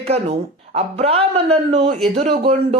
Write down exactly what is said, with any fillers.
ಅಬ್ರಾಮನನ್ನು ಎದುರುಗೊಂಡು